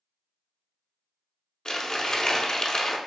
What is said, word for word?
(no speech)